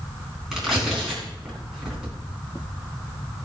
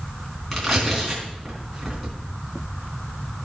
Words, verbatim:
(no speech)